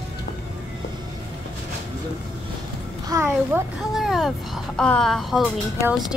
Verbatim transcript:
Hi, what color of uh, Halloween pails do